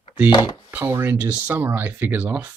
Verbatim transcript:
the Power Rangers Samurai figures off.